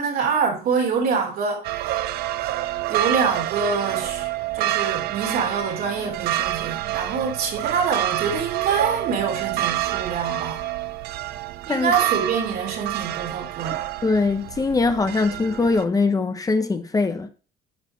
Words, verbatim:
那个阿尔坡有两个，有两个就是你想要的专业可以申请，然后其他的我觉得应该没有申请数量吧，应该随便你能申请多少个。对，今年好像听说有那种申请费了。